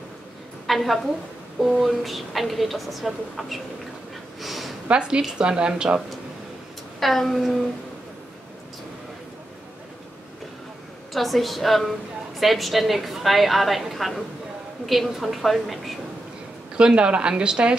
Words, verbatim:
Ein Hörbuch und ein Gerät, das das Hörbuch abspielen kann. Was liebst du an deinem Job? Ähm, dass ich ähm, selbstständig frei arbeiten kann, umgeben von tollen Menschen. Gründer oder Angestellte?